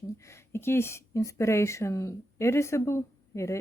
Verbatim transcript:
Якийсь Inspiration Erasable.